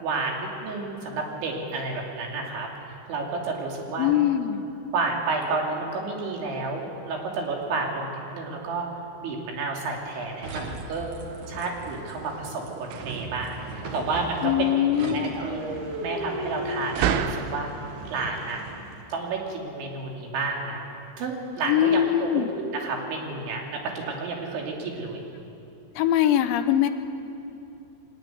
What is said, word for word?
หวานนิดหนึ่งสำหรับเด็ก อะไรแบบนั้นน่ะครับ เราก็จะรู้สึกวอ่ืา ม หวานไปตอนนี้มันก็ไม่ดีแล้ว เราก็จะลดหวานลงนิดหนึ่ง แล้วก็บีบมะนาวใส่แทนให้มัน เพิ่มชาติอื่นเข้ามาผสมปนเปบ้าง แต่ว่ามันอืก็เป็นเมนูแรกที่ม แม่ทำให้เราทาน แล้วรู้สึกว่า หลานน่ะต้องได้กินเมนูนี้บ้างนะ ซึ่งหลาอืนก็ยังไม่เคยได้ม กินนะครับเมนูเนี้ย ณ ปัจจุบันก็ยังไม่เคยได้กินเลย ทำไมอะคะคุณแม่?